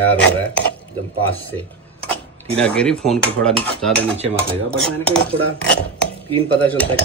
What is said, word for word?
तैयार हो रहा है एकदम पास से। टीना कह रही फोन को थोड़ा ज्यादा नीचे मत लेगा, बट मैंने कहा थोड़ा क्लीन पता चलता है।